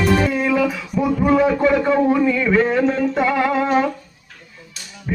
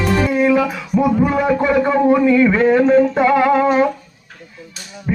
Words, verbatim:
బుద్ధుల కొడకవు నీవేనంట